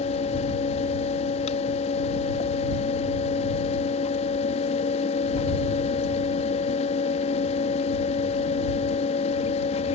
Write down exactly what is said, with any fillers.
(no speech)